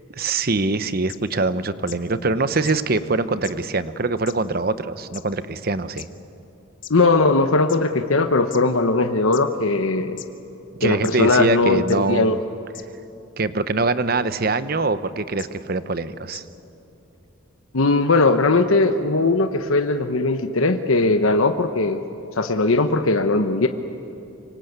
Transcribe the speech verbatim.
Sí, sí, he escuchado muchos polémicos, pero no sé si es que fueron contra Cristiano. Creo que fueron contra otros, no contra Cristiano, sí. No, no, no fueron contra Cristiano, pero fueron balones de oro que, que Que la las gente personas decía no que entendían. no, que porque no ganó nada de ese año o por qué crees que fueron polémicos. Mm, Bueno, realmente hubo uno que fue el del dos mil veintitrés que ganó porque, o sea, se lo dieron porque ganó el Mundial.